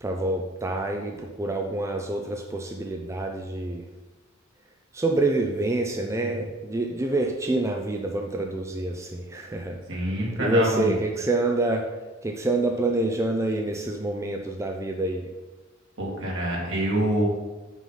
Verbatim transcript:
para voltar e procurar algumas outras possibilidades de sobrevivência, né? De divertir na vida, vamos traduzir assim. Sim, e você, o que, que você anda, que, que você anda planejando aí nesses momentos da vida aí? Pô, cara, eu